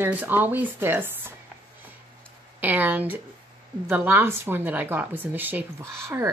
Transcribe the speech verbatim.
There's always this, and the last one that I got was in the shape of a heart.